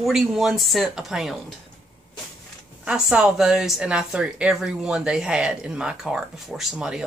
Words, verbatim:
forty-one cents a pound. I saw those and I threw every one they had in my cart before somebody else